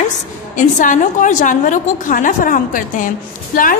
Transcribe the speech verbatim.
इंसानों को और जानवरों को खाना फराहम करते हैं। प्लांट्स